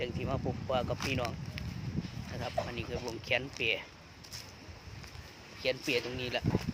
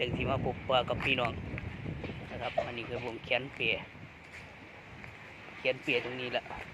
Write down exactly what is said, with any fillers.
จังที่มาพบปะกับพี่น้องนะครับอันนี้คือวงแขนเปียแขนเปียตรงนี้แหละ